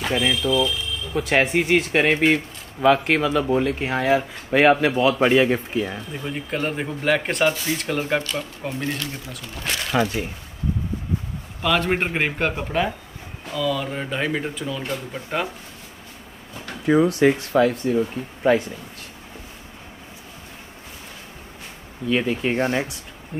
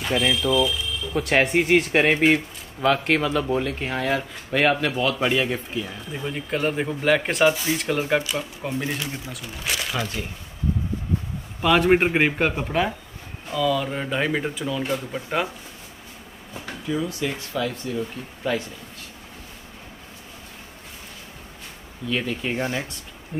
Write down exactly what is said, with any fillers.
करें तो कुछ ऐसी चीज़ करें भी वाकई मतलब बोले कि हाँ यार भाई आपने बहुत बढ़िया गिफ्ट किया है। देखो जी कलर देखो, ब्लैक के साथ पीच कलर का कॉम्बिनेशन कितना सुंदर है। हाँ जी, पाँच मीटर ग्रेप का कपड़ा है और ढाई मीटर चुनौन का दुपट्टा। क्यू सिक्स फाइव ज़ीरो की प्राइस रेंज। ये देखिएगा नेक्स्ट